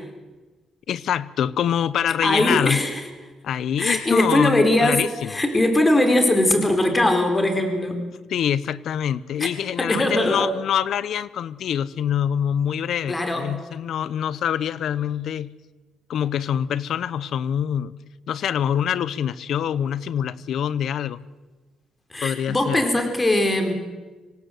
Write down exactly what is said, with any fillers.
Exacto, como para Ahí. rellenar. Ahí es Y después lo como verías, clarísimo. y después lo verías en el supermercado, por ejemplo. Sí, exactamente. Y Es generalmente no, verdad. no hablarían contigo, sino como muy breve. Claro. Entonces no, no sabrías realmente como que son personas o son, no sé, a lo mejor una alucinación, una simulación de algo. Podría ¿Vos ser. pensás que